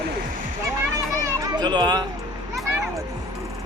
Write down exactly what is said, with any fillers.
ચલો આ